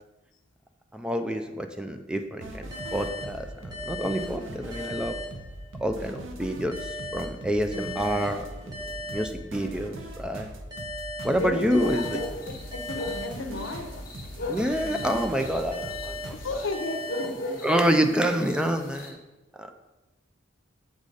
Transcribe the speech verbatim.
I'm always watching different kind of podcasts, and not only podcasts. I mean, I love all kind of videos from A S M R to music videos, right? What about you? Is it? Yeah. Oh my God. Oh, you got me on, man. Uh,